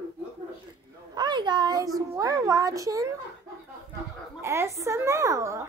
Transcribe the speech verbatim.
Hi guys, we're watching S M L.